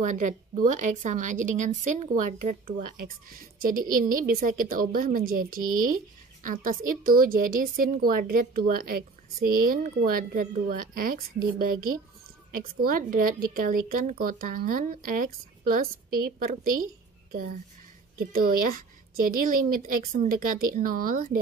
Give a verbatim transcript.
kuadrat dua x sama aja dengan sin kuadrat dua x. Jadi ini bisa kita ubah menjadi atas itu jadi sin kuadrat dua x. Sin kuadrat dua x dibagi x kuadrat dikalikan kotangan x plus pi per tiga. Gitu ya. Jadi limit x mendekati nol